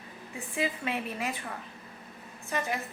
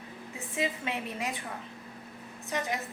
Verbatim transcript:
The sieve may be natural, such as